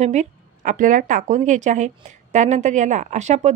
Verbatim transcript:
कोथिंबीर आपल्याला टाकून घ्यायची आहे। त्यानंतर याला अशा पद्धतीने